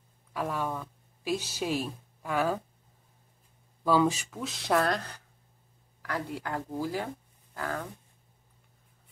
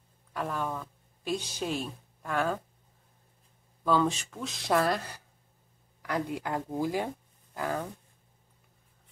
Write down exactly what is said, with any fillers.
Olha lá, ó, fechei, tá? Vamos puxar a agulha, tá?